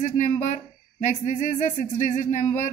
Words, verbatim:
digit number. Next, this is a six digit number.